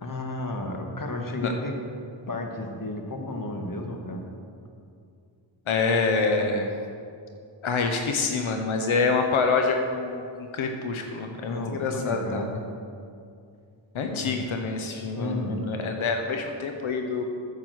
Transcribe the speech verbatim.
Ah, cara, eu cheguei a ver partes dele. Qual que é o nome mesmo, cara? É. Ah, eu esqueci, mano, mas é uma paródia com, com Crepúsculo. É muito Ah, eu tô engraçado, tá, ligado. mano? É antigo também esse filme, mano. Uhum. É, é no mesmo tempo aí do